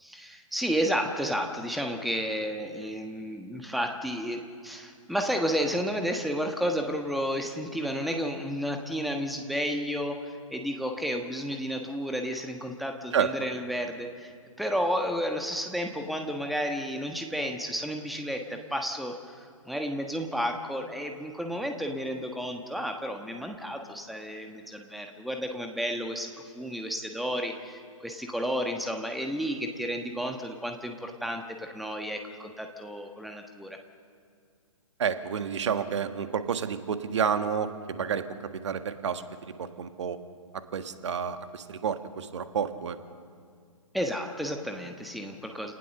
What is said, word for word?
Sì, esatto, esatto. Diciamo che, ehm, infatti ehm, ma sai cos'è? Secondo me deve essere qualcosa proprio istintiva, non è che un una mattina mi sveglio e dico: "Okay, ho bisogno di natura, di essere in contatto, di Certo. andare nel verde." Però, uhm, allo stesso tempo quando magari non ci penso e sono in bicicletta e passo magari in mezzo a un parco, ehm, in quel momento mi rendo conto: "Ah, però mi è mancato stare in mezzo al verde. Guarda com'è bello questi profumi, questi odori, questi colori." Insomma, è lì che ti rendi conto di quanto è importante per noi, ecco, il contatto con la natura. Ecco, quindi diciamo che è un qualcosa di quotidiano che magari può capitare per caso che ti riporta un po' a questa a questi ricordi, a questo rapporto, ecco. Esatto, esattamente, sì, un qualcosa